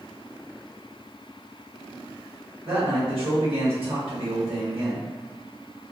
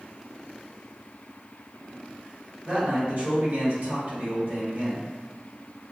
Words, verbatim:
That night, the troll began to talk to the old dame again.